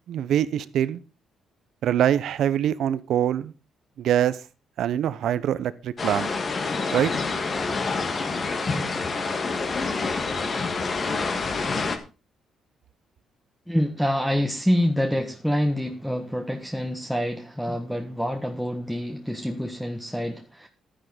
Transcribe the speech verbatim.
we still rely heavily on coal, gas, and you know hydroelectric plants, right? Mm, uh, I see that explain the uh, protection side, uh, but what about the distribution side?